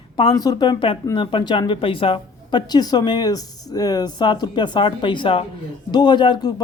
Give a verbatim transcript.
पाँच सौ रुपये में पंचानवे पैसा, पच्चीस सौ में सात रुपया साठ पैसा, दो हज़ार के ऊपर